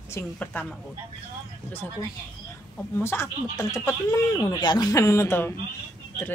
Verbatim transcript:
sing pertama ku. Terus aku masa aku meteng cepet men ngono ki aku ngono to.